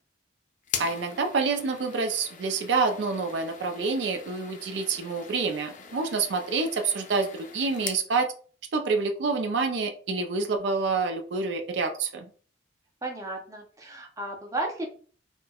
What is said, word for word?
А иногда полезно выбрать для себя одно новое направление и уделить ему время. Можно смотреть, обсуждать с другими, искать, что привлекло внимание или вызвало любую ре- реакцию. Понятно. А бывает ли